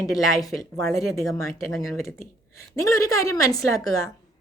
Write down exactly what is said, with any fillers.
എൻ്റെ ലൈഫിൽ വളരെയധികം മാറ്റങ്ങൾ ഞാൻ വരുത്തി. നിങ്ങളൊരു കാര്യം മനസ്സിലാക്കുക,